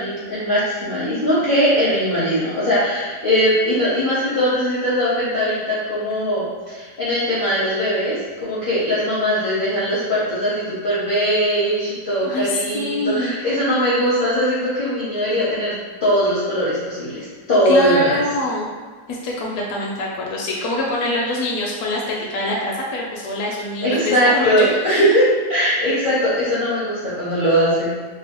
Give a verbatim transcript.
el maximalismo que el minimalismo. O sea, eh, y, no- y más que todo, no sé si te has dado cuenta ahorita como en el tema de los bebés, como que las mamás les dejan los cuartos así súper beige y todo Ay, clarito. sí, Eso no me gusta, o sea, siento que un niño debería tener todos los colores posibles, todos de una vez. claro. Estoy completamente de acuerdo. Sí, como que ponerle a los niños con la estética de la casa, pero pues hola, es un niño en Exacto, desarrollo. exacto, eso no me gusta cuando lo hacen.